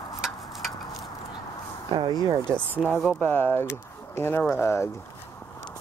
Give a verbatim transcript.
Oh, you are just snuggle bug in a rug.